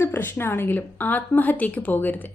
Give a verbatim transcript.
പ്രശ്നമാണെങ്കിലും ആത്മഹത്യക്ക് പോകരുത്.